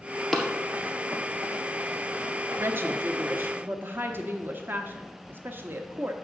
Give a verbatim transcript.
Wretched did the rich, and what the high-to-do was fashion, especially at court,